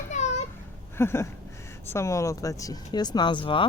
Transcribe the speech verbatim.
Samolot leci. Jest nazwa.